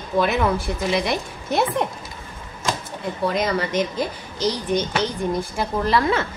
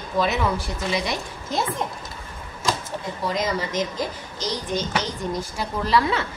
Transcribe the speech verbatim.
পরের অংশে চলে যাই, ঠিক আছে। এরপরে আমাদেরকে এই যে এই জিনিসটা করলাম না,